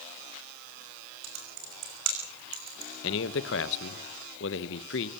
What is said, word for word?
Any of the craftsmen, whether he be priest,